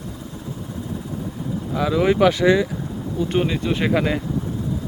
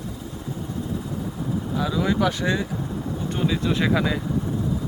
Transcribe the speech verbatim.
আর ওই পাশে উঁচু নিচু, সেখানে